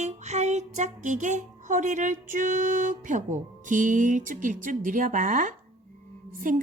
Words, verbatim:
활짝 끼게 허리를 쭉 펴고 길쭉길쭉 늘려봐. 생각